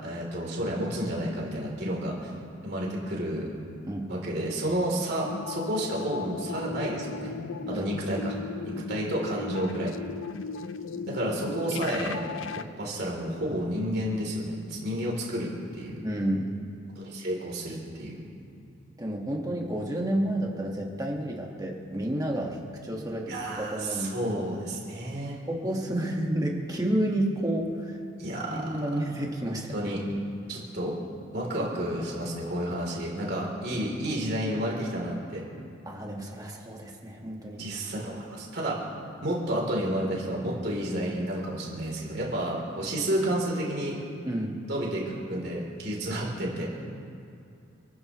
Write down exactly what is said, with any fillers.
えー、と将来持つんじゃないかみたいな議論が生まれてくるわけで、その差、そこしかもう差がないですよね。あと肉体か、肉体と感情くらい。だからそこさえ突破したらもうほぼ人間ですよね。人間を作るっていうことに成功するっていう、うん、でも本当にごじゅうねんまえだったら絶対無理だってみんなが口を揃えて言ってたと思うんですけど、そうですね、ここ数年で急にこういやー出てきました。本当にちょっとワクワクしますね、こういう話。なんかいい、いい時代に生まれてきたなって。ああ、でもそれはそうですね、本当に実際思います。ただもっと後に生まれた人はもっといい時代になるかもしれないですけど、やっぱ指数関数的に伸びていくんで、技術発展って